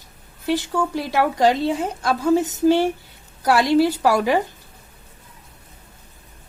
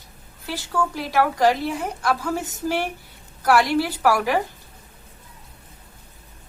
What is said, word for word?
Fish को plate out कर लिया है। अब हम इसमें काली मिर्च पाउडर,